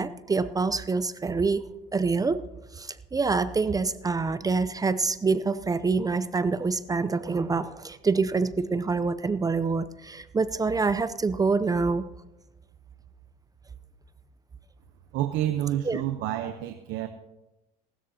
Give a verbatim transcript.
the applause feels very real. Yeah, I think that's uh that has been a very nice time that we spent talking about the difference between Hollywood and Bollywood. But sorry, I have to go now. Okay, no Yeah. issue. Bye. Take care.